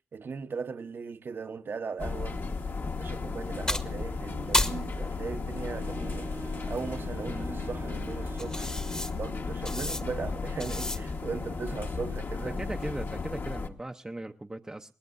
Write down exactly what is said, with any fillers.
اتنين تلاتة بالليل كده وانت قاعد على القهوة تشرب كوباية القهوة كده ايه لذيذ، هتلاقي الدنيا جميلة. أو مثلا لو انت بتصحى من النوم الصبح برضه تشرب لازم كوباية قهوة يعني وانت بتصحى الصبح ده كده. كده كده ده كده كده ما ينفعش من غير كوباية اصلا.